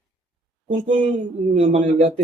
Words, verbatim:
কোন কোন মানে ইয়াতে